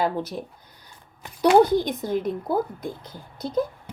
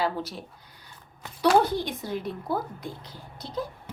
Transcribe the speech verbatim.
मुझे तो ही इस रीडिंग को देखें, ठीक है।